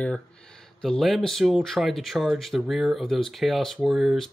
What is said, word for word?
The Lamasul tried to charge the rear of those Chaos Warriors,